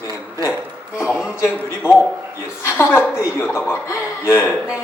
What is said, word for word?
진행했는데 네. 경쟁률이 뭐 예, 수백 대 일이었다고 합니다. 예. 네.